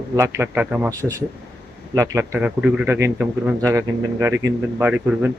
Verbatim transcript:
লাখ লাখ টাকা মাস শেষে লাখ লাখ টাকা কোটি কোটি টাকা ইনকাম করবেন, জায়গা কিনবেন, গাড়ি কিনবেন, বাড়ি করবেন,